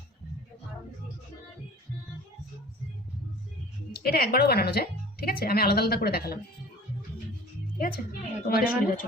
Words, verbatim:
এটা একবারও বানানো যায়, ঠিক আছে? আমি আলাদা আলাদা করে দেখালাম, ঠিক আছে? তোমাদের সুবিধা।